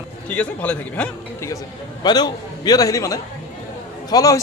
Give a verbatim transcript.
ঠিক আছে ভালে থাকিবি হা ঠিক আছে বাইদেউ বিয়াত আহিলি মানে খোৱা লোৱা